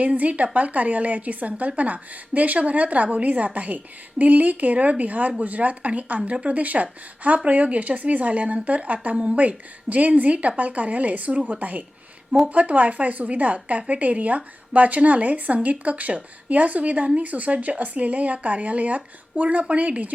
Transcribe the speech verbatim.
एनझी टपाल कार्यालयाची संकल्पना देशभरात राबवली जात आहे। दिल्ली, केरळ, बिहार, गुजरात आणि आंध्र प्रदेशात हा प्रयोग यशस्वी झाल्यानंतर आता मुंबईत जेएनझी टपाल कार्यालय सुरू होत आहे। मोफत वायफाय सुविधा, कॅफेटेरिया, वाचनालय, संगीत कक्ष या सुविधांनी सुसज्ज असलेल्या या कार्यालयात पूर्णपणे डिजिटल